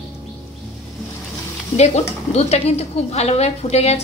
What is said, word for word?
দেখুন দুধটা কিন্তু খুব ভালোভাবে ফুটে গেছে।